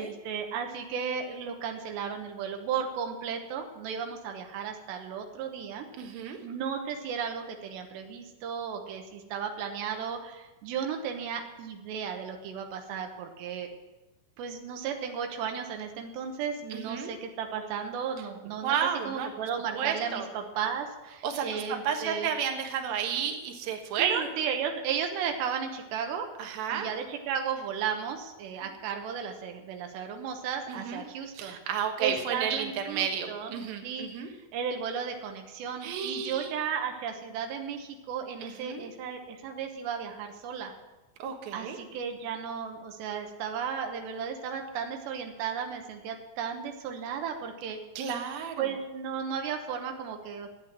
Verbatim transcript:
Este, así que lo cancelaron el vuelo por completo, no íbamos a viajar hasta el otro día. Ujú. No sé si era algo que tenían previsto o que si estaba planeado. Yo no tenía idea de lo que iba a pasar porque, pues, no sé, tengo ocho años en este entonces, no sé Ujú. qué está pasando, no no no es así Guau, como que no, por puedo marcarle a mis supuesto. papás, O sea, tus papás ya te este habían dejado ahí y se fueron. Sí, sí, ellos ellos me dejaban en Chicago y ya Ajá. de Chicago volamos, eh, a cargo de las e de las aeromosas hacia Ujú. Houston. Ah, okey, fue en el Estando en intermedio. Houston Ujú, sí, ujú. era el vuelo de conexión y yo ya hacia Ciudad de México en ese Ujú. esa esa vez iba a viajar sola. Así Okey. que ya no, o sea, estaba de verdad estaba tan desorientada, me sentía tan desolada porque, pues, Claro. no no había forma como que